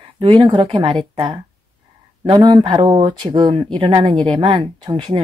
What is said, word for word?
누이는 그렇게 말했다. 너는 바로 지금 일어나는 일에만 정신을